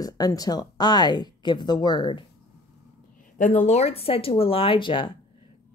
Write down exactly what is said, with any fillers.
until I give the word." Then the Lord said to Elijah,